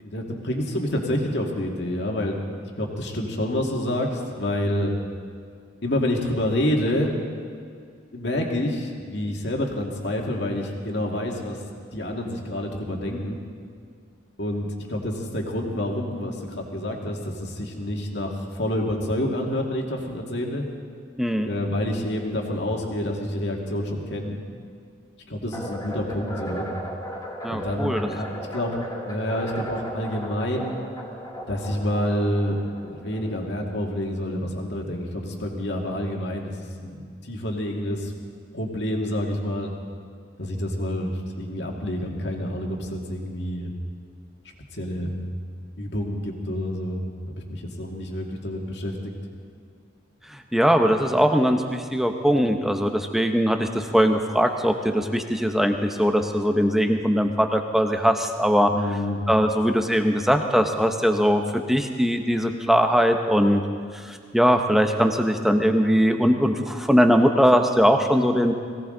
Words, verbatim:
Ja, da bringst du mich tatsächlich auf eine Idee, ja, weil ich glaube, das stimmt schon, was du sagst, weil immer wenn ich drüber rede, merke ich, wie ich selber dran zweifle, weil ich genau weiß, was die anderen sich gerade drüber denken. Und ich glaube, das ist der Grund, warum, was du gerade gesagt hast, dass es sich nicht nach voller Überzeugung anhört, wenn ich davon erzähle, mhm. äh, weil ich eben davon ausgehe, dass ich die Reaktion schon kenne. Ich glaube, das ist ein guter Punkt. Ja. Ja, dann, cool. Das ich glaube ja, ich glaub auch allgemein, dass ich mal weniger Wert drauflegen sollte, was andere denken. Ich glaube, das ist bei mir aber allgemein, das ist ein tiefer liegendes Problem, sage ich mal, dass ich das mal irgendwie ablege. Und keine Ahnung, ob es jetzt irgendwie spezielle Übungen gibt oder so. Da habe ich mich jetzt noch nicht wirklich damit beschäftigt. Ja, aber das ist auch ein ganz wichtiger Punkt. Also deswegen hatte ich das vorhin gefragt, so, ob dir das wichtig ist eigentlich so, dass du so den Segen von deinem Vater quasi hast. Aber äh, so wie du es eben gesagt hast, du hast ja so für dich die, diese Klarheit und ja, vielleicht kannst du dich dann irgendwie und, und von deiner Mutter hast du ja auch schon so den